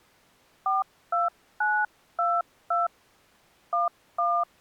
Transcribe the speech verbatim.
(no speech)